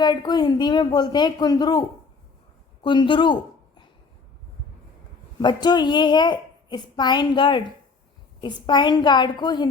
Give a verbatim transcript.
Bird को हिंदी में बोलते हैं कुंदरू। कुंदरू बच्चों ये है स्पाइन गार्ड। स्पाइन गार्ड को